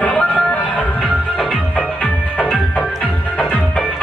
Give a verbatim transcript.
(no speech)